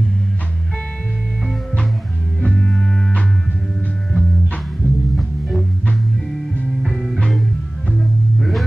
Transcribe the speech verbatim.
(no speech)